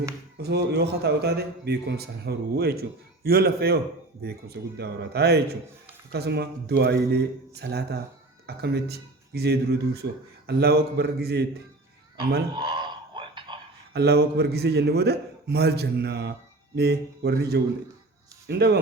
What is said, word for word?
osoo yoo hataa utaate beekumsaan horuu jechuudha. Yoo lafa yoo beekumsa guddaa horataa jechuudha. Akkasuma du'aayilee salaataa akkamitti gizee dura dursoo Allahu akbar gizeetti amal Allahu akbar gizee jenne booda maal jannaa mee warri jawul inda